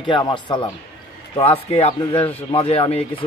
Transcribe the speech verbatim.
আমার সালাম। তো আজকে আপনাদের মাঝে আমি কিছু